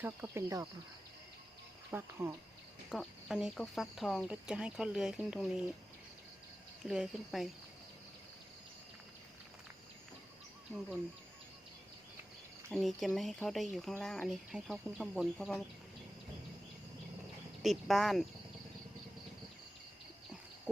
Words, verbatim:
เขาก็เป็นดอกฟักหอกก็อันนี้ก็ฟักทองก็จะให้เขาเลื้อยขึ้นตรงนี้เลื้อยขึ้นไปข้างบนอันนี้จะไม่ให้เขาได้อยู่ข้างล่างอันนี้ให้เขาขึ้นข้างบนเพราะว่าติดบ้าน